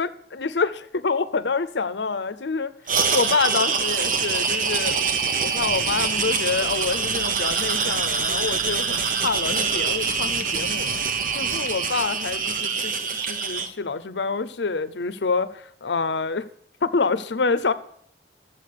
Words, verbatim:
你说这个我倒是想到了，就是我爸当时也是，就是我爸我妈他们都觉得哦我是那种比较内向的，然后我就很怕老师节目放这个节目，但是我爸还就是去就是去老师办公室，就是说呃让老师们上